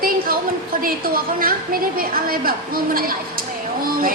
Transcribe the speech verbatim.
ติ้งเขามันพอดีตัวเขานะไม่ได้ไปอะไรแบบมันหลายๆครั้งแล้ว